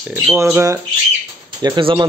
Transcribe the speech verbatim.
E, bu arada yakın zamanda